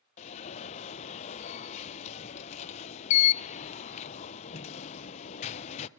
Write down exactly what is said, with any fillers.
(no speech)